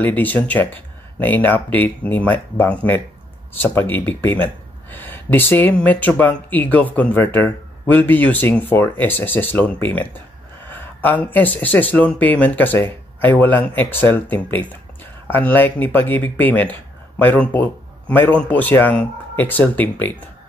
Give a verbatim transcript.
validation check na ina-update ni BancNet sa Pag-ibig Payment. The same Metrobank eGov Converter will be using for S S S loan payment. Ang S S S loan payment kasi ay walang Excel template. Unlike ni Pag-ibig Payment, mayroon po, mayroon po siyang Excel template.